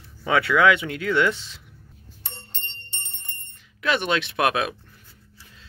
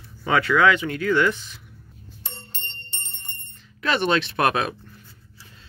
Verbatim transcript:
Watch your eyes when you do this, because it likes to pop out.